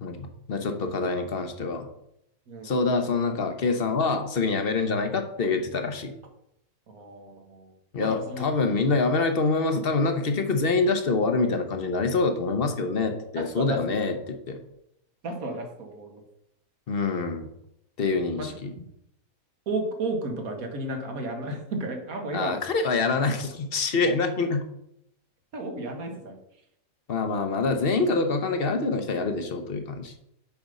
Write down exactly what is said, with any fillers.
うん、だちょっと課題に関しては、うん、そうだ、そのなんか K さんはすぐに辞めるんじゃないかって言ってたらしい。いや、多分みんな辞めないと思います。多分なんか結局全員出して終わるみたいな感じになりそうだと思いますけどねって言って、そうだよねって言って。ラストはラスト思います。うん。っていう認識。オー君とか逆になんかあんまやらない。ああ、彼はやらないしれないな。多分僕やらないですよ。まあまあまあ、だ全員かどうかわかんないけど、ある程度の人はやるでしょうという感じ。